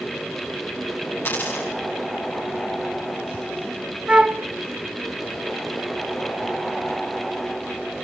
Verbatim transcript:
(no speech)